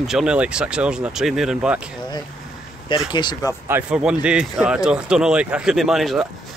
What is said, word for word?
Journey, like six hours on the train there and back. Aye. Dedication, bruv. Aye, for one day. I don't, don't know, like, I couldn't manage that.